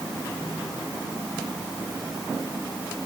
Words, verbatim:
(no speech)